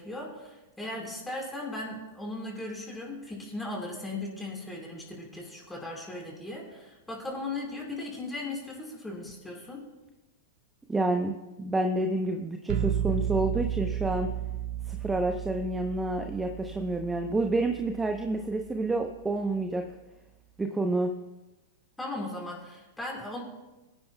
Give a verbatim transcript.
yapıyor. Eğer istersen ben onunla görüşürüm, fikrini alırız, senin bütçeni söylerim, işte bütçesi şu kadar şöyle diye. Bakalım o ne diyor. Bir de ikinci el mi istiyorsun, sıfır mı istiyorsun? Yani ben dediğim gibi bütçe söz konusu olduğu için şu an sıfır araçların yanına yaklaşamıyorum. Yani bu benim için bir tercih meselesi bile olmayacak bir konu. Tamam o zaman. Ben o